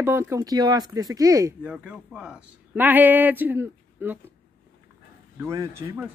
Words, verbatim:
É bom ter um quiosque desse aqui? E é o que eu faço. Na rede. No... Doentinho, mas